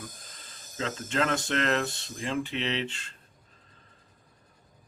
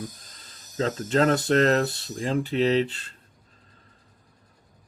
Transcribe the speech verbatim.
Got the Genesis, the M T H,